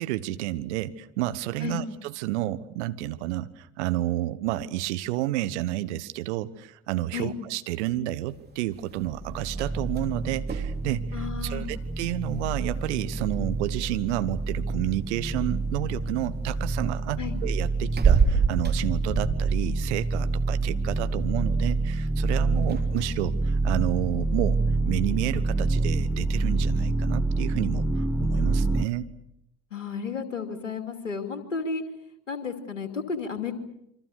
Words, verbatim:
ける時点で、まあ、それがはい。一つの、なんていうのかな、あの、まあ、意思表明じゃないですけど、あの、評価はい。してるんだよっていうことの証だと思うので、で、それっあていうのはやっぱりそのご自身が持ってるコミュニケーション能力の高さがあっあ、はい。てやってきた、あの、仕事だったり、成果とか結果だと思うので、それはもうむしろ、あの、もう目に見える形で出てるんじゃないかなっていうふうにも思いますね。ああ、ありがとうございます。本当に何ですかね、特にアメ